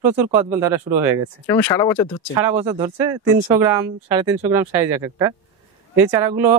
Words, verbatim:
প্রচুর কদবেল ধরা শুরু হয়ে গেছে এবং সারা বছর ধরছে সারা বছর ধরছে তিনশো গ্রাম সাড়ে তিনশো গ্রাম সাইজ এক একটা। এই চারাগুলো